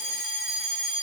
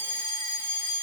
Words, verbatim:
(no speech)